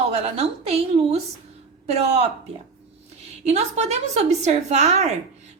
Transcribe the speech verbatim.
ela não tem luz própria. E nós podemos observar